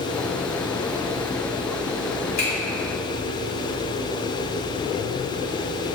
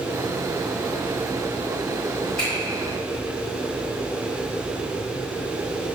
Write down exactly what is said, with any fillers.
(no speech)